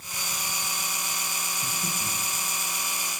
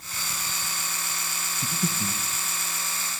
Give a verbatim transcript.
(no speech)